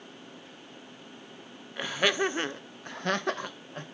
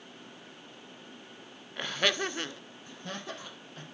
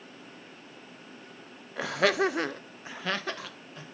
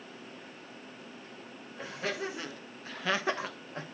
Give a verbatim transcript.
(no speech)